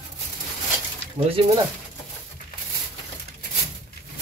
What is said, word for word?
Boleh sim na.